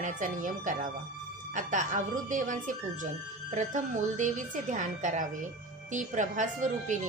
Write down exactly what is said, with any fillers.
करण्याचा नियम करावा। आता आवृत देवांचे पूजन, प्रथम मूलदेवीचे ध्यान करावे, ती प्रभास्वरूपिणी